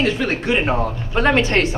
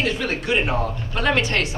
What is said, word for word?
It's really good and all, but let me tell you something.